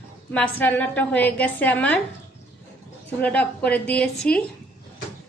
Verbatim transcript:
মাছ রান্নাটা হয়ে গেছে আমার, চুলাটা অফ করে দিয়েছি।